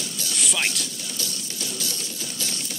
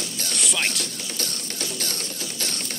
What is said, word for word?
Fight!